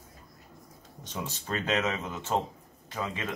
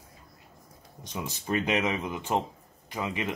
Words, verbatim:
Just want to spread that over the top, try and get it